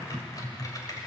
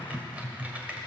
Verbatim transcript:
(no speech)